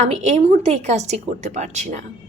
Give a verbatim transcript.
আমি এই মুহূর্তে এই কাজটি করতে পারছি না।